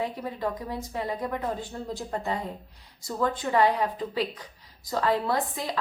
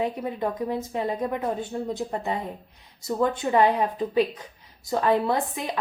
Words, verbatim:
है कि मेरे डॉक्यूमेंट्स में अलग है बट ओरिजिनल मुझे पता है. So what should I have to pick? So I must say